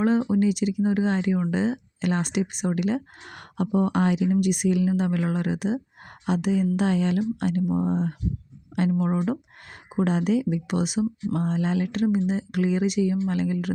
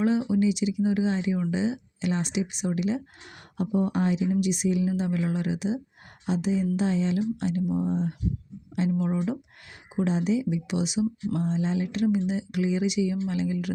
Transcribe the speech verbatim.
അവൾ ഉന്നയിച്ചിരിക്കുന്ന ഒരു കാര്യമുണ്ട് ലാസ്റ്റ് എപ്പിസോഡിൽ. അപ്പോൾ ആര്യനും ജിസീലിനും തമ്മിലുള്ളൊരിത് അത് എന്തായാലും അനുമോ അനുമോളോടും കൂടാതെ ബിഗ് ബോസും ലാലേട്ടനും ഇന്ന് ക്ലിയർ ചെയ്യും, അല്ലെങ്കിൽ